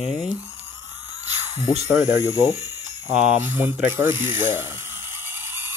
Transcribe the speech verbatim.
Okay. Booster, there you go. Um, Moontracker, beware.